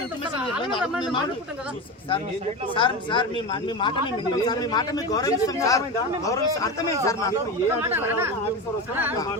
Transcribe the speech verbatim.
Sir మీ మాట మీ మాట మీ గౌరవిస్తాం సార్, గౌరవిస్తాం, అర్థమైంది సార్ మాకు.